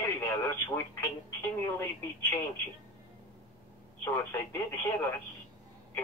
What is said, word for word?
shooting at us would continually be changing. So if they did hit us,